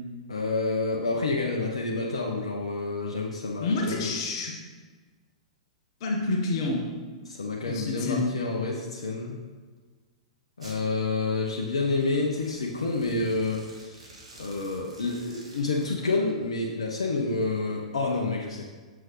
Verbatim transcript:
Euh, bah après, il y a quand même la bataille des bâtards où, genre, euh, j'avoue que ça m'a. Moi, tu sais, je suis pas le plus client Ça m'a quand de même cette bien scène. marqué en vrai cette scène. Euh, j'ai bien aimé, tu sais que c'est con, mais euh, euh, une scène toute conne, mais la scène où. euh, Oh non, mec, je sais.